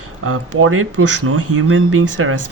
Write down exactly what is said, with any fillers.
পরের প্রশ্ন, human beings are